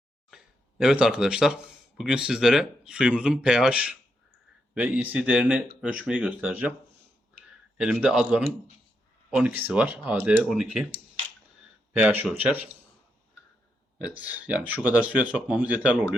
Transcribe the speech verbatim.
Evet arkadaşlar, bugün sizlere suyumuzun pH ve E C değerini ölçmeyi göstereceğim. Elimde Adva'nın on ikisi var. A D on iki pH ölçer. Evet, yani şu kadar suya sokmamız yeterli oluyor.